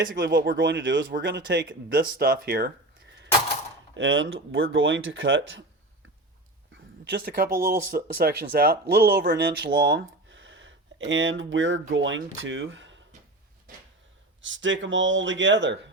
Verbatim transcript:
Basically what we're going to do is we're going to take this stuff here and we're going to cut just a couple little sections out, a little over an inch long, and we're going to stick them all together.